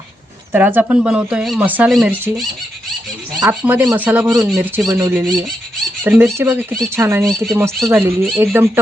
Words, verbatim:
तर आज आपण बनवतो आहे मसाले मिरची. आतमध्ये मसाला भरून मिरची बनवलेली आहे. तर मिरची बघा किती छान आणि किती मस्त झालेली आहे. एकदम